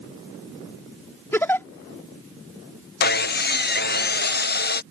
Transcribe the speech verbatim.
(no speech)